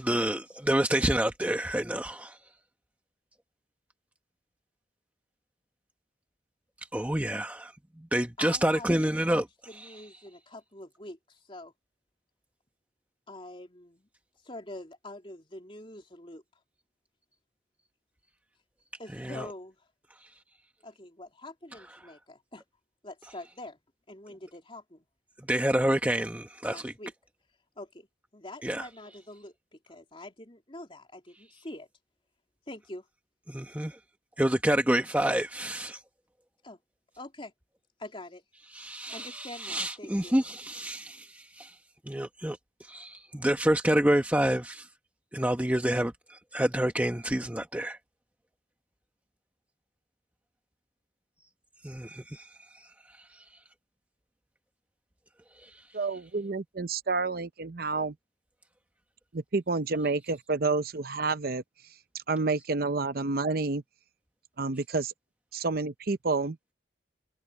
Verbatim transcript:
the devastation out there right now. Oh yeah, they just started cleaning it up. The news in a couple of weeks, so I'm sort of out of the news loop. Yeah. So, okay, what happened in Jamaica? Let's start there. And when did it happen? They had a hurricane last, last week. week. Okay, that's yeah. I'm out of the loop because I didn't know that. I didn't see it. Thank you. Mm-hmm. It was a category five. Oh, okay. I got it. Understand that. Thank mm-hmm. you. Yep, yep. Their first category five in all the years they have had hurricane season out there. Mm-hmm. So we mentioned Starlink and how the people in Jamaica, for those who have it, are making a lot of money um, because so many people